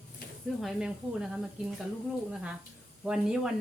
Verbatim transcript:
ซื้อหอยแมงภู่นะคะมากินกับลูกๆนะคะวันนี้วัน